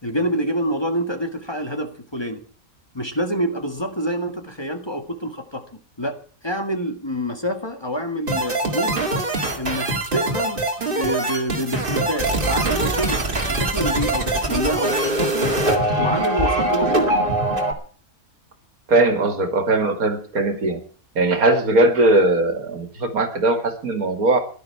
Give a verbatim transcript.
الجانب الايجابي من الموضوع ان انت قدرت تحقق الهدف الفلاني. مش لازم يبقى بالظبط زي ما انت تخيلته او كنت مخطط له، لا، اعمل مسافه او اعمل حدود انك تقدر فاهم قصدك، اه فاهم النقطه اللي بتتكلم فيها. يعني حاسس بجد متفق معاك في ده، وحاسس ان الموضوع